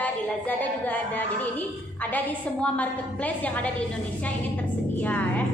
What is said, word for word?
di Lazada juga ada. Jadi ini ada di semua marketplace yang ada di Indonesia, ini tersedia ya.